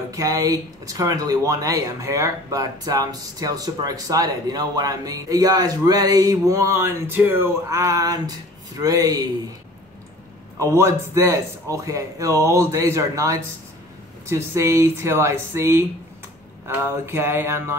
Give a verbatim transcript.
Okay, it's currently one A M here, but I'm still super excited, you know what I mean? You guys ready? One, two, and three. Oh, what's this? Okay, all days are nights to see till I see. Okay, and